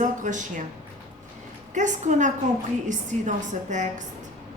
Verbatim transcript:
autres chiens. Qu'est-ce qu'on a compris ici dans ce texte?